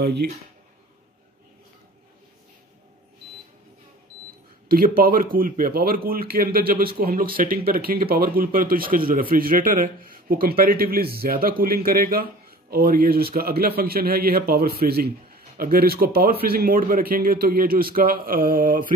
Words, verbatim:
ये तो ये पावर कूल पे है। पावर कूल के अंदर जब इसको हम लोग सेटिंग पे रखेंगे पावर कूल पर, तो इसका जो रेफ्रिजरेटर है वो कंपैरेटिवली ज्यादा कूलिंग करेगा। और ये जो इसका अगला फंक्शन है ये है पावर फ्रीजिंग। अगर इसको पावर फ्रीजिंग मोड में रखेंगे तो ये जो इसका